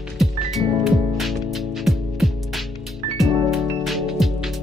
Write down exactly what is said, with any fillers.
(no speech)